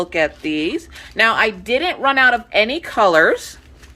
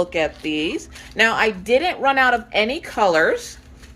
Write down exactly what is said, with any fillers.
Look at these. Now, I didn't run out of any colors.